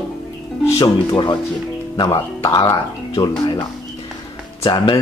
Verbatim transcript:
剩余多少斤？那么答案就来了，咱们